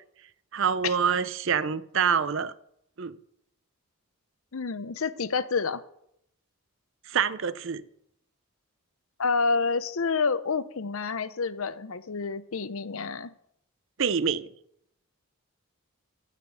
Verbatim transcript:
好，我想到了，嗯嗯，是几个字的？三个字，呃，是物品吗？还是人？还是地名啊？地名，